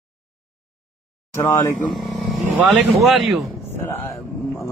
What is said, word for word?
Assalamualaikum. Walaikum. Who are you? Sir, I,